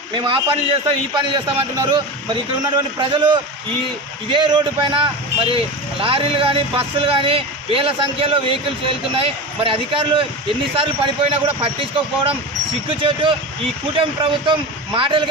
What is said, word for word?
మేము ఆ పని చేస్తాం ఈ పని చేస్తామంటున్నారు. మరి ఇక్కడ ఉన్నటువంటి ప్రజలు ఈ ఇదే రోడ్డు పైన మరి లారీలు కానీ బస్సులు కానీ వేల సంఖ్యలో వెహికల్స్ వెళ్తున్నాయి. మరి అధికారులు ఎన్నిసార్లు పడిపోయినా కూడా పట్టించుకోకపోవడం సిగ్గుచేటు. ఈ కూటమి ప్రభుత్వం మాటలు